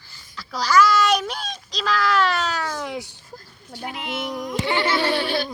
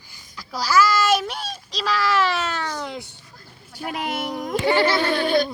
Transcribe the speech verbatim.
Ako ay Mickey Mouse! Morning!